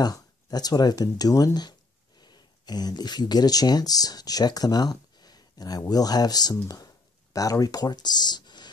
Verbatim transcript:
Yeah, that's what I've been doing. And if you get a chance, check them out. And I will have some battle reports